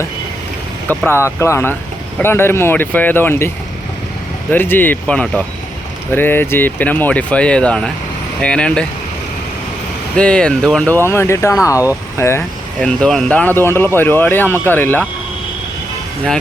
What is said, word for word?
ഒക്കെ പ്രാക്കളാണ്. ഇവിടെ ഉണ്ട് ഒരു മോഡിഫൈ ചെയ്ത വണ്ടി. ഇതൊരു ജീപ്പാണ് കേട്ടോ. ഒരു ജീപ്പിനെ മോഡിഫൈ ചെയ്തതാണ്. എങ്ങനെയുണ്ട് ഇത്? എന്ത് കൊണ്ടുപോകാൻ വേണ്ടിയിട്ടാണാവോ? ഏ എന്ത് എന്താണ് അതുകൊണ്ടുള്ള പരിപാടി നമുക്കറിയില്ല. ഞാൻ